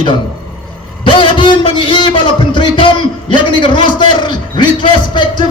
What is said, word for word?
They had been mag-iiba la pentrikam, yang ni roster retrospective